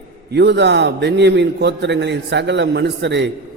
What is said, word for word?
யூதா பென்யமீன் கோத்திரங்களின் சகல மனுஷரே